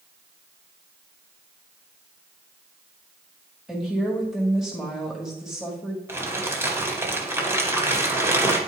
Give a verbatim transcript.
And here within the smile is the suffered